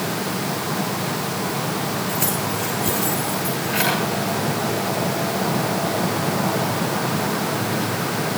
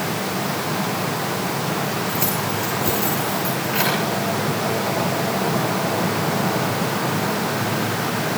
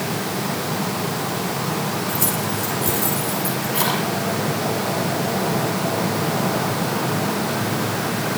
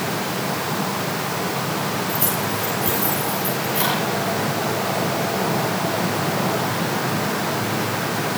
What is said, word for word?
(no speech)